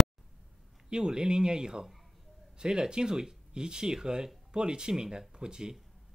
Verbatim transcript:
一五零零年以后，随着金属仪器和玻璃器皿的普及，